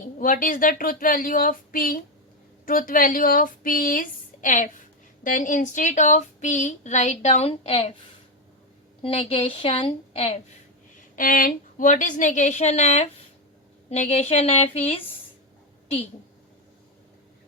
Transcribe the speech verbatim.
What is the truth value of P? Truth value of P is F. Then instead of P, write down F. Negation F. And what is negation F? Negation F is T.